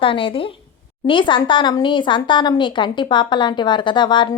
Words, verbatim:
అనేది నీ సంతానం నీ సంతానం నీ కంటి పాప లాంటి వారు కదా, వారిని